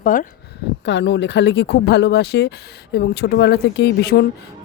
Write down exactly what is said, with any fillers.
পার, কারণ ও লেখালেখি খুব ভালোবাসে এবং ছোটোবেলা থেকেই ভীষণ